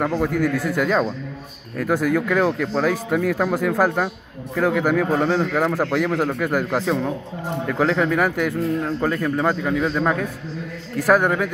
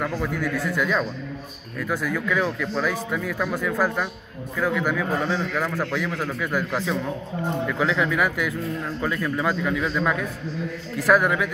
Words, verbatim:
tampoco tiene licencia de agua. Entonces yo creo que por ahí también estamos en falta, creo que también por lo menos queramos apoyemos a lo que es la educación, ¿no? El Colegio Almirante es un, un colegio emblemático a nivel de Majes, quizás de repente